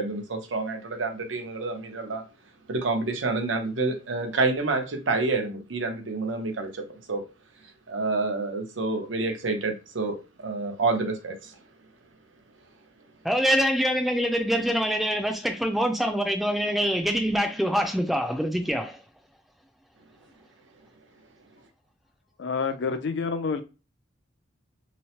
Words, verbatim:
Strong ആയിട്ടുള്ള രണ്ട് ടീമുകൾ തമ്മിലുള്ള ഒരു കോമ്പറ്റീഷൻ ആണ്. ഞങ്ങൾക്ക് കഴിഞ്ഞ മാച്ച് ടൈ ആയിരുന്നു ഈ രണ്ട് ടീമുകൾ തമ്മിൽ കളിച്ചപ്പോൾ. So so very excited. So all the best guys. Okay, thank you. അങ്ങനെയെങ്കിൽ ഇതൊരു തീർച്ചയായും വളരെ റെസ്പെക്ട്ഫുൾ വേർഡ്സ് ആണെന്ന് പറയുന്നു. അങ്ങനെയെങ്കിൽ ഗെറ്റിംഗ് ബാക്ക് ടു ഹാഷ്മിക, ഗർജിക്ക. ഗർജിക്കാനൊന്നുമില്ല,